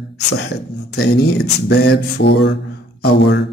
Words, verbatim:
صحتنا. تاني it's bad for our